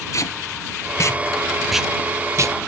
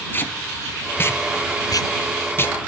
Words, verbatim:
(no speech)